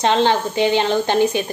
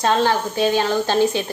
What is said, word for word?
சால்னாவுக்கு தேவையான அளவு தண்ணி சேர்த்து